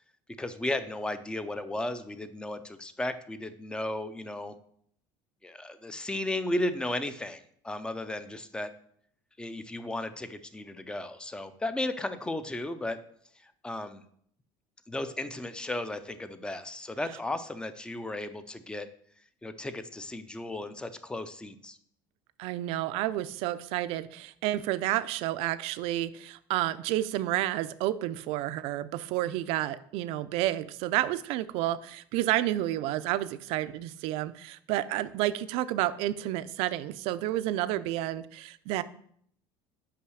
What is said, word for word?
because we had no idea what it was. We didn't know what to expect. We didn't know, you know, yeah, the seating. We didn't know anything um, other than just that i- if you wanted tickets, you needed to go. So that made it kind of cool too. But um, those intimate shows, I think, are the best. So that's awesome that you were able to get, you know, tickets to see Jewel in such close seats. I know. I was so excited. And for that show, actually, uh, Jason Mraz opened for her before he got, you know, big. So that was kind of cool because I knew who he was. I was excited to see him. But uh, like you talk about intimate settings. So there was another band that